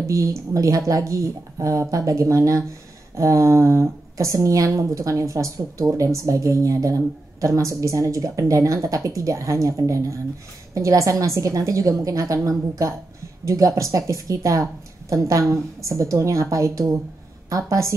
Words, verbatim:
lebih melihat lagi uh, apa bagaimana uh, kesenian membutuhkan infrastruktur dan sebagainya, dalam termasuk di sana juga pendanaan, tetapi tidak hanya pendanaan. Penjelasan Mas Sigit nanti juga mungkin akan membuka juga perspektif kita tentang sebetulnya apa itu, apa sih